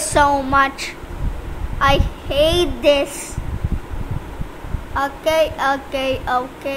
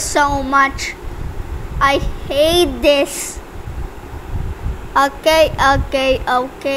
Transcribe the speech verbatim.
so much. I hate this. Okay, okay, okay.